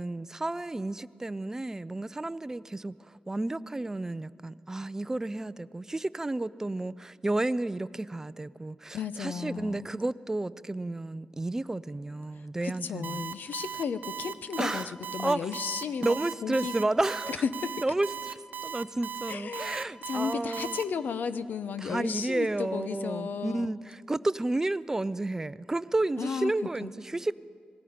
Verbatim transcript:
음 사회 인식 때문에 뭔가 사람들이 계속 완벽하려는 약간 아 이거를 해야 되고 휴식하는 것도 뭐 여행을 이렇게 가야 되고 사실 근데 맞아요. 그것도 어떻게 보면 일이거든요 그쵸. 뇌한테는. 휴식하려고 캠핑 가 가지고 또 막 아 열심히 막 너무 고기 스트레스받아. 너무 스트레스받아 진짜로. 장비 다 아. 챙겨 가 가지고 막 다 열심히 또 일이에요. 거기서 음 그것도 정리는 또 언제 해. 그럼 또 인제 아 쉬는 거 그러니까. 인제 휴식